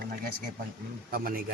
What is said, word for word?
Na guys kay pag pamanigan